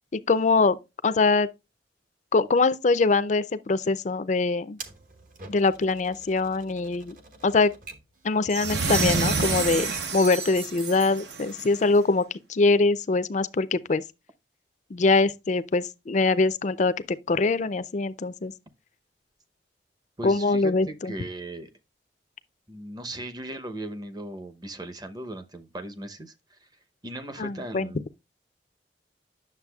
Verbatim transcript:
¿Y cómo, o sea, co cómo estoy llevando ese proceso de de la planeación? Y, o sea, emocionalmente también, ¿no? Como de moverte de ciudad, eh, si es algo como que quieres o es más porque, pues, ya, este, pues, me habías comentado que te corrieron y así, entonces Pues ¿cómo lo ves fíjate tú? que, no sé, yo ya lo había venido visualizando durante varios meses y no me fue Ah, bueno. tan